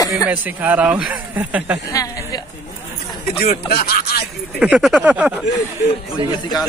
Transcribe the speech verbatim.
अभी मैं सिखा रहा हूँ। झूठा झूठे सिखा